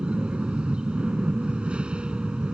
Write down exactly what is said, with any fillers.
(no speech)